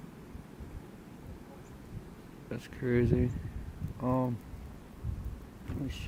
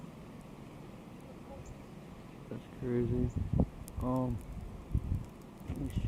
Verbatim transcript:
That's crazy. Um, let me